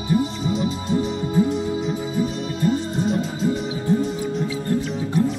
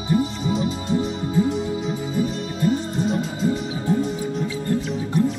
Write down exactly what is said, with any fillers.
(no speech)